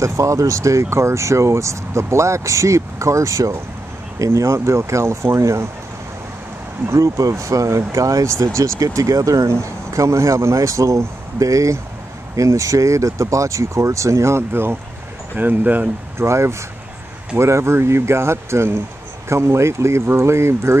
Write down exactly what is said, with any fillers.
The Father's Day car show. It's the Black Sheep car show in Yountville, California. Group of uh, guys that just get together and come and have a nice little day in the shade at the bocce courts in Yountville, and uh, drive whatever you got and come late, leave early. Very